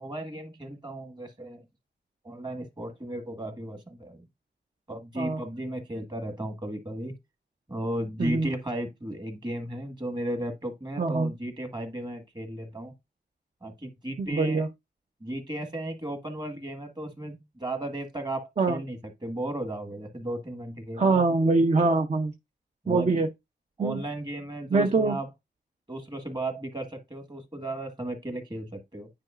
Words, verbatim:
Mobile game खेलता हूँ, जैसे ऑनलाइन स्पोर्ट्स भी मेरे को काफी पसंद है। पबजी हाँ। पबजी में खेलता रहता हूँ कभी कभी। और जी टी हम्म। ए फाइव एक गेम है जो मेरे लैपटॉप में है, हाँ तो हाँ। जी टी ए फाइव भी मैं खेल लेता हूँ। बाकी जी टी ए बढ़िया। जी टी ऐसे है कि ओपन वर्ल्ड गेम है, तो उसमें ज्यादा देर तक आप खेल हाँ नहीं सकते, बोर हो जाओगे। जैसे दो तीन घंटे खेल हाँ। लिए। वही हाँ हाँ। वो भी बाकी है। हम्म, ऑनलाइन गेम है जो मैं तो उसमें आप दूसरों से बात भी कर सकते हो, तो उसको ज्यादा समय के लिए खेल सकते हो।